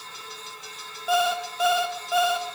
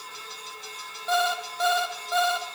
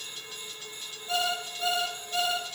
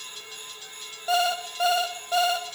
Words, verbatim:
(no speech)